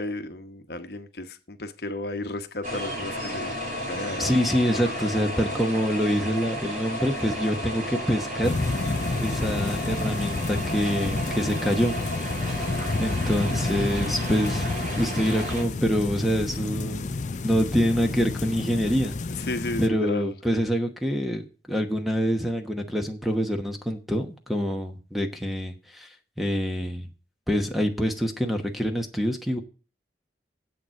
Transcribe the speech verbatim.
eh, alguien que es un pesquero va y rescata a los demás que se caen. Sí, sí, exacto. O sea, tal como lo dice la- el nombre, pues yo tengo que pescar esa herramienta que, que se cayó. Entonces, pues usted dirá como, pero, o sea, eso no tiene nada que ver con ingeniería. Sí, sí, es Pero literal. pues es algo que alguna vez en alguna clase un profesor nos contó, como de que eh, pues hay puestos que no requieren estudios que